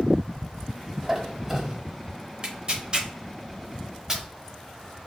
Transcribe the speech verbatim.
(no speech)